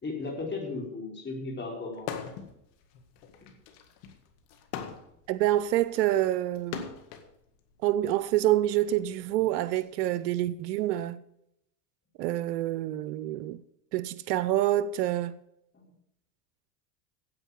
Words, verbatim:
Et la plaquette, je vous c'est venu par comment? Eh ben, en fait, euh, en, en faisant mijoter du veau avec euh, des légumes, euh, petites carottes, euh,